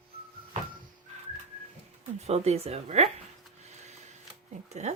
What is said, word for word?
And fold these over like this.